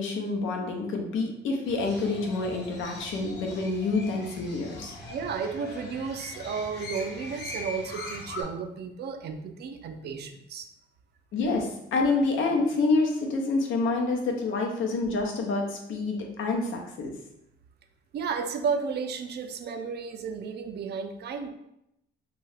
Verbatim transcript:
Bonding could be if we encourage more interaction between youth and seniors. Yeah, it would reduce uh, loneliness and also teach younger people empathy and patience. Yes, and in the end, senior citizens remind us that life isn't just about speed and success. Yeah, it's about relationships, memories, and leaving behind kindness.